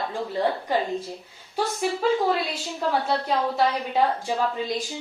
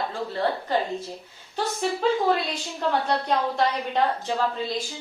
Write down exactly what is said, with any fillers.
आप लोग लर्न कर लीजिए। तो सिंपल कोरिलेशन का मतलब क्या होता है बेटा, जब आप रिलेशन